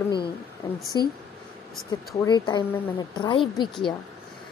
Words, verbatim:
Me and सी उसके थोड़े time में मैंने ड्राइव भी किया।